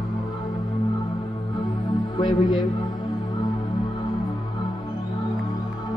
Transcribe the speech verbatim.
Where were you?